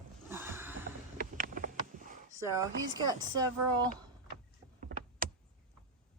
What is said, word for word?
So he's got several